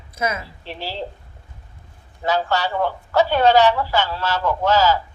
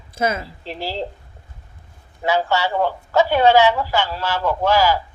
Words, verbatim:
ทีนี้นางฟ้าก็บอกก็เทวดาก็สั่งมาบอกว่า